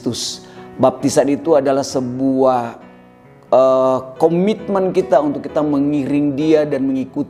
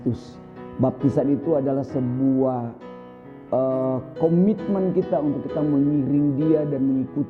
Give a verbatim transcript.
Kristus. Baptisan itu adalah sebuah uh, komitmen kita untuk kita mengiring Dia dan mengikuti